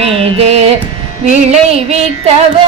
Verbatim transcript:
விளைவித்தவர்